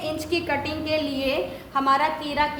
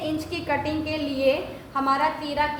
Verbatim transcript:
inch की cutting के लिए हमारा तीरा